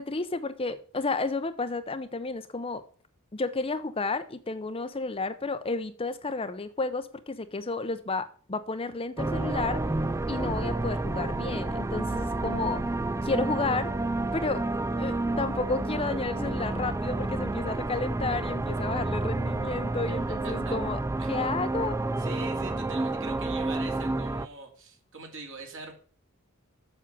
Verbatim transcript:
triste porque, o sea, eso me pasa a mí también. Es como, yo quería jugar y tengo un nuevo celular, pero evito descargarle juegos porque sé que eso los va, va a poner lento el celular y no voy a poder jugar bien. Entonces, es como, quiero jugar, pero eh, tampoco quiero dañar el celular rápido porque se empieza a recalentar y empieza a bajarle el rendimiento y entonces, como, ¿qué hago? Sí, sí, totalmente creo que llevar esa como, ¿cómo te digo? Esa